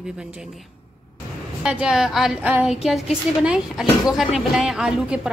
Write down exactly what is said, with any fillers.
भी बन जाएंगे। आज क्या किसने बनाए? अली गौहर ने बनाए आलू के